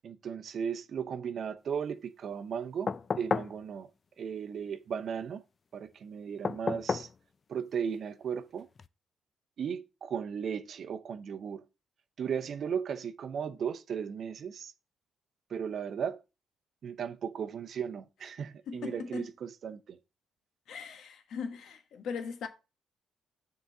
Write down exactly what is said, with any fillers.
Entonces lo combinaba todo, le picaba mango, eh, mango no, eh, le, banano para que me diera más proteína al cuerpo y con leche o con yogur. Duré haciéndolo casi como dos, tres meses, pero la verdad tampoco funcionó. Y mira que lo hice constante. Pero si está